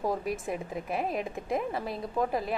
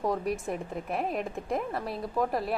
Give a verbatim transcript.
four beads எடுத்துர்க்கேன். எடுத்துட்டு நம்ம இங்க போட்டோம் இல்லையா